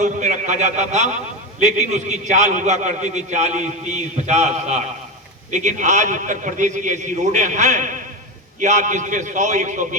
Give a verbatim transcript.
उसमें रखा जाता था, लेकिन उसकी चाल हुआ करती थी चालीस, तीस, पचास, साठ। लेकिन आज उत्तर प्रदेश की ऐसी रोडें हैं कि आप जिस पे सौ, एक सौ बीस